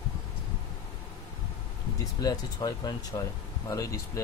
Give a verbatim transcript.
Display আছে ছয় point ছয়, ভালোই ডিসপ্লে।